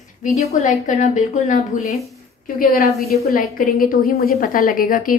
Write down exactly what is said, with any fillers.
video को like करना बिल्कुल ना भूलें, क्योंकि अगर आप वीडियो को लाइक करेंगे तो ही मुझे पता लगेगा कि